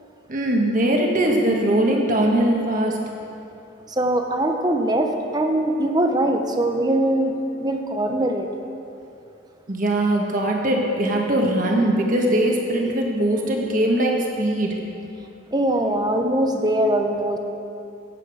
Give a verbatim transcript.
Mm, there it is, the rolling downhill fast. So I'll go left and you go right. So we'll we'll corner it. Yeah, got it. We have to run because they sprint with boosted game like speed. Yeah, yeah, almost there, almost.